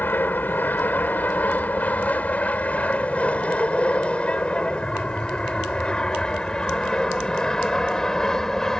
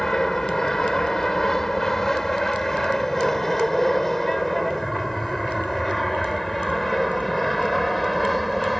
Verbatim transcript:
(no speech)